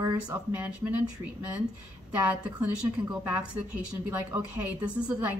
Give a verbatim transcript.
hours of management and treatment, that the clinician can go back to the patient and be like, okay, this is a diagnosis